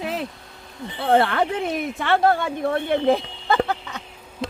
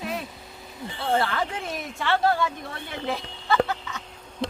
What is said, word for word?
어, 아들이 작아가지고 언제인데